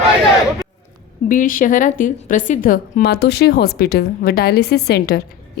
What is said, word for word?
बीड शहरातील प्रसिद्ध मातोश्री हॉस्पिटल व डायलिसिस सेंटर